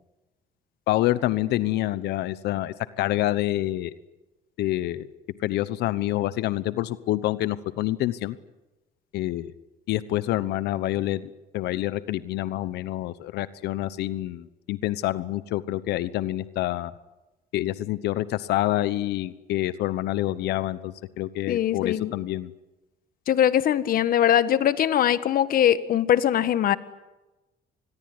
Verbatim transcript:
Powder también tenía ya esa, esa carga de, de que perdió a sus amigos básicamente por su culpa, aunque no fue con intención. Eh, y después su hermana Violet se va y le recrimina más o menos, reacciona sin, sin pensar mucho. Creo que ahí también está, que ella se sintió rechazada y que su hermana le odiaba, entonces creo que Sí, por eso sí. también. Yo creo que se entiende, ¿verdad? Yo creo que no hay como que un personaje malo.